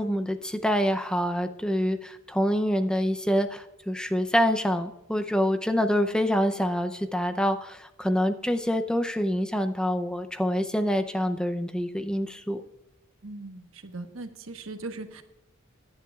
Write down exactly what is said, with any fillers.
父母的期待也好啊，对于同龄人的一些就是赞赏，或者我真的都是非常想要去达到，可能这些都是影响到我成为现在这样的人的一个因素。嗯，是的，那其实就是